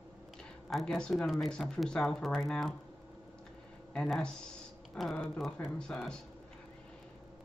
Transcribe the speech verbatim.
I guess we're gonna make some fruit salad for right now, and that's uh, do a family size.